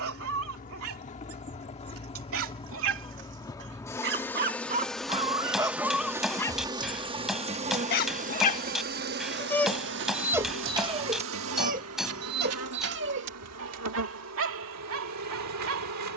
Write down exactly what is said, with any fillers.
(no speech)